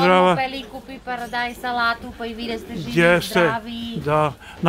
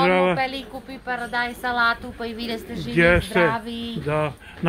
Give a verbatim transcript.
Pelíku, Paradise, salátu, pojívíte, jste živí, zdraví.